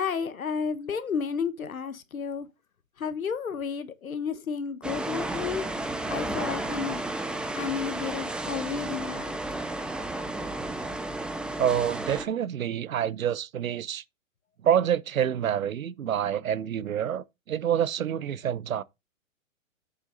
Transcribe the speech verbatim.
Hi, I've been meaning to ask you, have you read anything good lately? I feel like I'm, a, I'm in a bit of a reading rut. Oh, definitely. I just finished Project Hail Mary by Andy Weir. It was absolutely fantastic.